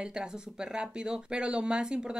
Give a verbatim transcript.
el trazo súper rápido, pero lo más importante